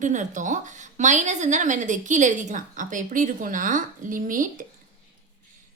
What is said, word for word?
அர்த்தம். மைனஸ் இருந்தால் நம்ம என்னது கீழே எழுதிக்கலாம். அப்போ எப்படி இருக்கும்னா லிமிட்